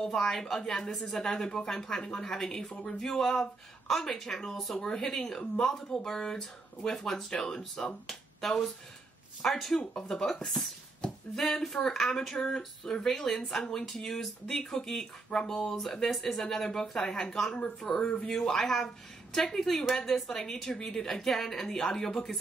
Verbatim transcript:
vibe. Again, this is another book I'm planning on having a full review of on my channel, so we're hitting multiple birds with one stone. So those are two of the books. Then for amateur surveillance, I'm going to use The Cookie Crumbles. This is another book that I had gotten for a review. I have technically read this, but I need to read it again, and the audiobook is